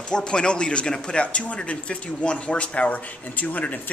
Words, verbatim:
four point oh liter is going to put out two hundred fifty-one horsepower and two hundred fifty